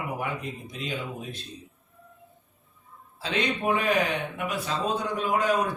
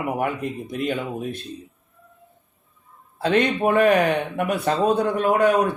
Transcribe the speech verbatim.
நம்ம வாழ்க்கைக்கு பெரிய அளவு உதவி செய்யும். அதே போல் நம்ம சகோதரர்களோட ஒரு